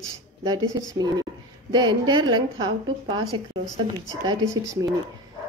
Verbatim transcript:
That is its meaning. The entire length have to pass across the bridge. That is its meaning.